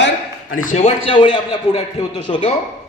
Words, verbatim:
आणि शेवटच्या ओळी आपल्या पुढ्यात ठेवतो शोधो.